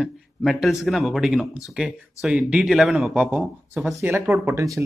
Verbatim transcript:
மெட்டல்ஸ்க்கு நம்ம படிக்கணும். Okay, so டீட்டெயிலாகவே நம்ம பார்ப்போம். So first electrode potential